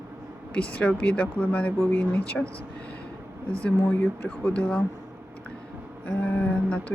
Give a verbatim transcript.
після обіду, коли в мене був вільний час, зимою приходила е, на той